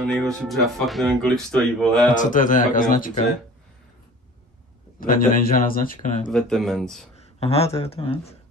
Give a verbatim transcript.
Nejhorší, protože já fakt nevím, kolik stojí, vole. A co to je, to nějaká značka? To není Ninja značka, ne? Vetemens. Aha, to je Vetemens.